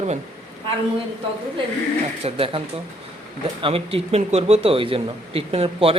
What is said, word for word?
করবেন আচ্ছা দেখান তো, আমি ট্রিটমেন্ট করবো তো ওই জন্য ট্রিটমেন্টের পরে